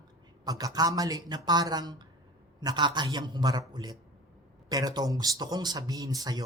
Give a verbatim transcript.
pagkakamali na parang nakakahiyang humarap ulit. Pero to ang gusto kong sabihin sa'yo.